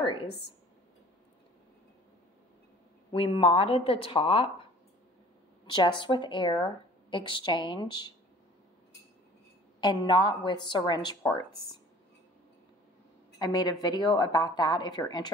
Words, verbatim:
stories. We modded the top just with air exchange and not with syringe ports. I made a video about that if you're interested.